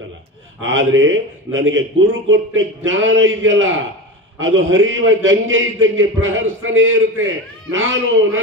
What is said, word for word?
ಆದ್ರೆ ನನಗೆ ಗುರು ಕೊಟ್ಟ ಜ್ಞಾನ ಇದೆಯಲ್ಲ, ಅದು ಹರಿಯುವ ಗಂಗೆ ಇದ್ದಂಗೆ ಪ್ರಹರಿಸ್ತಾನೆ ಇರುತ್ತೆ. ನಾನು